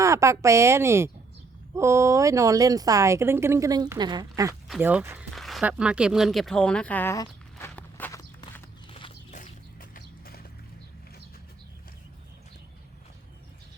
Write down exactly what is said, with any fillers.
ปากแป๊นี่โอ้ยนอนเล่นทรายกระดึงกระดึงกระดึงนะคะอ่ะเดี๋ยวมาเก็บเงินเก็บทองนะคะ